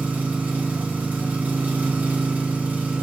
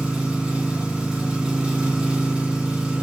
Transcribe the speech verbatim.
(no speech)